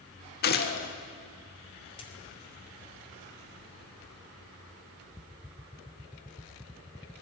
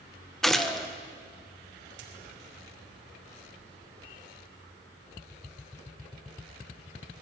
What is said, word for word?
(no speech)